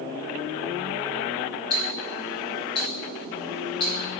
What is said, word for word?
(no speech)